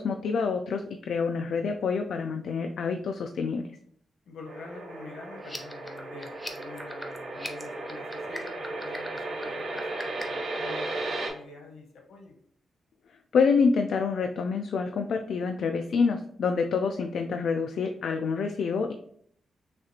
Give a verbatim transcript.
motiva a otros y crea una red de apoyo para mantener hábitos sostenibles. Involucrar a la comunidad me parece una buena idea. Y se apoyen. Pueden intentar un reto mensual compartido entre vecinos, donde todos intentan reducir algún residuo